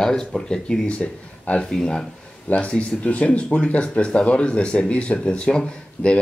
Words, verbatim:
Porque aquí dice al final, las instituciones públicas prestadoras de servicio de atención deben